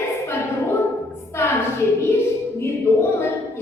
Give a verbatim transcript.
Петро став ще більш відомим